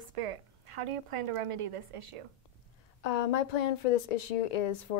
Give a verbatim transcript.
Spirit, how do you plan to remedy this issue? Uh, my plan for this issue is for